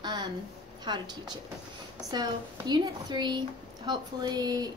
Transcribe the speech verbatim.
um, how to teach it. So unit three, hopefully